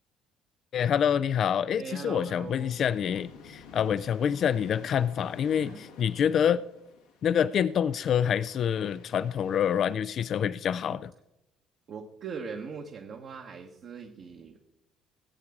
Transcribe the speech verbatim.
哎，Hello，你好。哎，其哎实我想问一，Hello，下你啊，我想问一下你的看法，因为你觉得那个电动车还是传统的燃油汽车会比较好的？我个人目前的话还是以